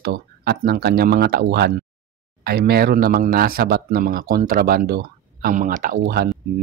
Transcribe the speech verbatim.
at ng kanyang mga tauhan ay meron namang nasabat na mga kontrabando ang mga tauhan